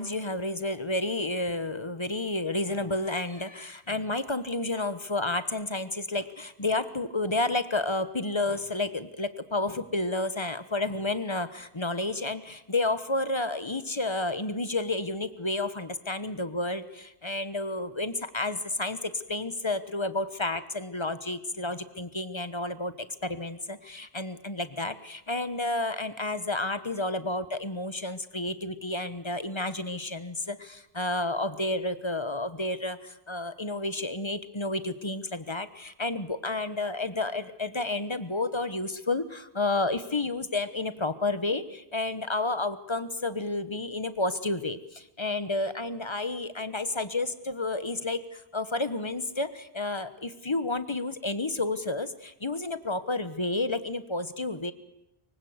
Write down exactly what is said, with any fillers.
you have raised were very uh, very reasonable, and and my conclusion of uh, arts and science is like they are two uh, they are like uh, uh, pillars, like like powerful pillars uh, for a human uh, knowledge, and they offer uh, each uh, individually a unique way of understanding the world. And uh, when s- as science explains uh, through about facts and logics logic thinking and all about experiments, uh, and and like that. And uh, and as uh, art is all about emotions, creativity, and uh, imaginations uh, of their uh, of their uh, uh, innovation innate innovative things like that. And bo- and uh, at the at, at the end, both are useful uh, if we use them in a proper way, and our outcomes uh, will be in a positive way. And uh, and i and i suggest uh, is like uh, for a humanist, uh, if you want to use any sources, use in a proper way, like in a positive way.